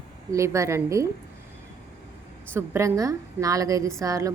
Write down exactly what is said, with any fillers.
Liver అండి. శుభ్రంగా నాలుగైదు సార్లు